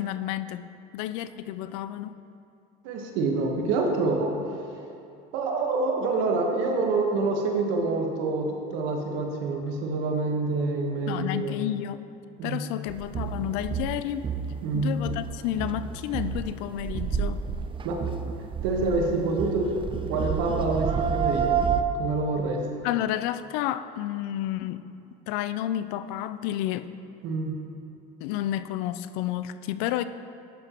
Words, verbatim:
finalmente, da ieri che votavano. Eh sì, no, più che altro. Oh, allora, io non ho, non ho seguito molto tutta la situazione, ho visto solamente i No, neanche mail. io, però so che votavano da ieri, due Mm. votazioni la mattina e due di pomeriggio. Ma te se avessi potuto, quale papa avresti preferito? Come lo vorresti? Allora, in realtà, mh, tra i nomi papabili Mm. non ne conosco molti, però